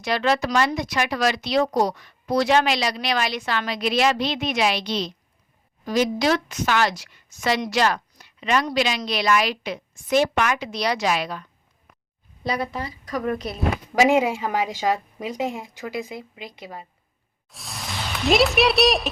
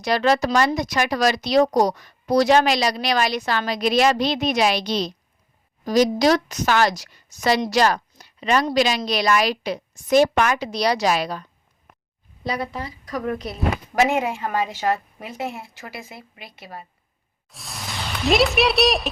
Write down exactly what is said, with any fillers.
जरूरतमंद छठ व्रतियों को पूजा में लगने वाली सामग्रियां भी दी जाएगी। विद्युत साज संजा रंग बिरंगे लाइट से पाट दिया जाएगा। लगातार खबरों के लिए बने रहें हमारे साथ। मिलते हैं छोटे से ब्रेक के बाद।